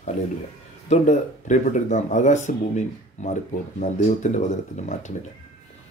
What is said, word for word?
Hallelujah. അതുകൊണ്ട് പ്രിയപ്പെട്ടവർ, നാം ആകാശം ഭൂമിയും മാറിപ്പോകും, എന്നാൽ ദൈവത്തിൻ്റെ വചനത്തിന് മാറ്റമില്ല.